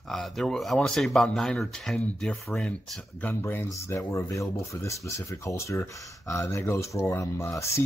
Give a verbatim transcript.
Uh, there were, I want to say, about nine or ten different gun brands that were available for this specific holster. Uh, and that goes from uh, C